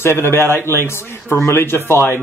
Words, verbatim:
Seven about eight lengths from Religify.